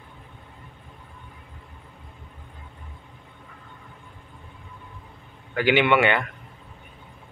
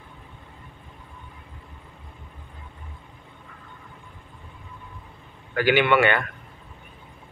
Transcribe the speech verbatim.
Lagi nimbang ya.